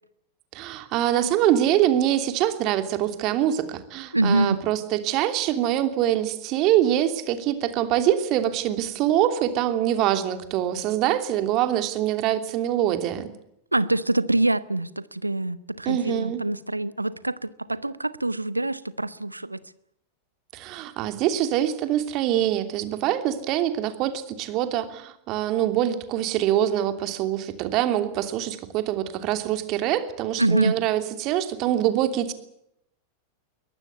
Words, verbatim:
А, на самом деле мне и сейчас нравится русская музыка. А, Мгм. Просто чаще в моем плейлисте есть какие-то композиции вообще без слов, и там неважно, кто создатель, главное, что мне нравится мелодия. А, то есть что-то приятное, чтобы тебе подходило Мгм. под настроение. А вот как ты, а потом как ты уже выбираешь, что прослушивать? А здесь все зависит от настроения. То есть бывает настроение, когда хочется чего-то, а, ну, более такого серьезного послушать. Тогда я могу послушать какой-то вот как раз русский рэп, потому что мне он Мгм. нравится тем, что там глубокие